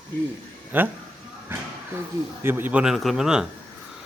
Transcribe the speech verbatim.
이. 에? 여기. 이번에는 그러면은